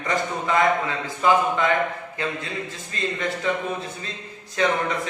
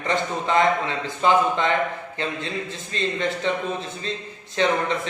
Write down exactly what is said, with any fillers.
trust होता है, उन्हें विश्वास होता है कि हम जिन जिस भी इन्वेस्टर को, जिस भी शेयर होल्डर से